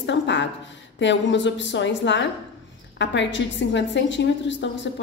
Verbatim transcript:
estampado. Tem algumas opções lá, a partir de cinquenta centímetros, então você pode